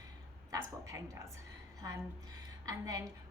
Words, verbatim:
That's what pain does. Um, and then